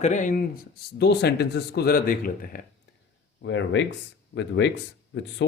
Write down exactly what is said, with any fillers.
करें, इन दो सेंटेंसेस को ज़रा देख लेते हैं। Where wigs, with wigs, with